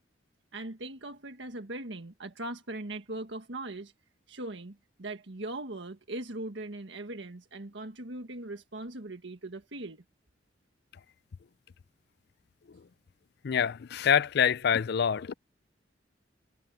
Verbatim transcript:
And think of it as a building, a transparent network of knowledge showing that your work is rooted in evidence and contributing responsibility to the field. Yeah, that clarifies a lot.